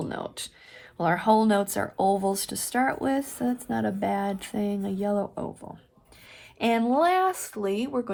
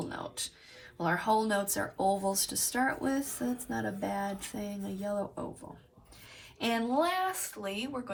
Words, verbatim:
note. Well, our whole notes are ovals to start with, so that's not a bad thing, a yellow oval. And lastly, we're going